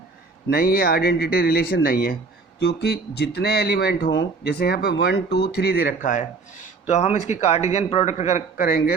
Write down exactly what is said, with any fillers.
नहीं, ये identity relation नहीं है, क्योंकि जितने एलिमेंट हों, जैसे यहाँ पे वन टू थ्री दे रखा है, तो हम इसकी कार्टेशियन प्रोडक्ट कर करेंगे